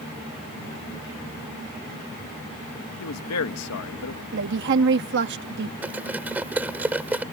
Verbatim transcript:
He was very sorry, but... Lady Henry flushed deeply.